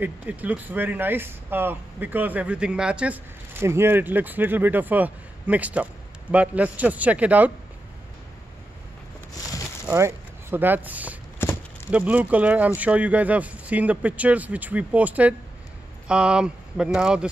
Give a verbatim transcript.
it, it looks very nice uh, because everything matches. In here it looks a little bit of a mixed up, but let's just check it out. All right, so that's the blue color. I'm sure you guys have seen the pictures which we posted, um, but now this